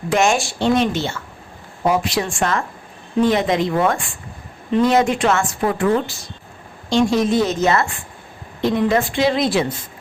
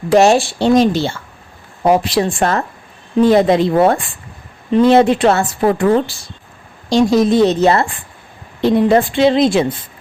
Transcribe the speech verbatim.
dash in India? Options are near the rivers, near the transport routes, in hilly areas, in industrial regions.